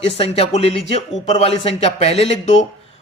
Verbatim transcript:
इस संख्या को ले लीजिए, ऊपर वाली संख्या पहले लिख दो